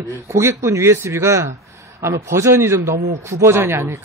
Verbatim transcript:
고객분 유에스비가 아마 버전이 좀 너무 구버전이 아, 아닐까.